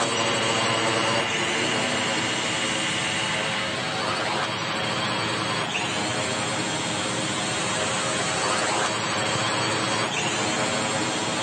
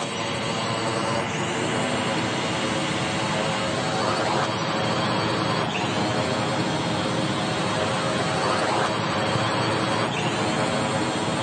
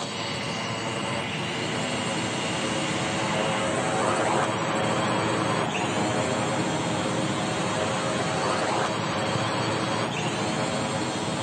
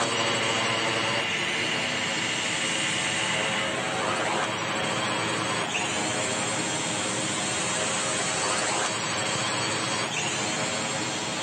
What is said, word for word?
(no speech)